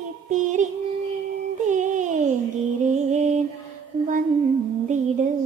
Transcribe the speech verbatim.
பிரிந்தேங்கிறேன் வந்திடு.